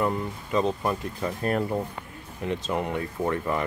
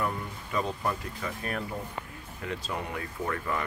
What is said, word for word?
Um, double punty cut handle, and it's only forty-five